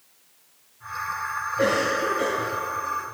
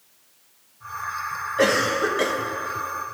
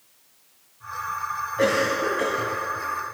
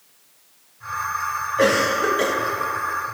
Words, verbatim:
(no speech)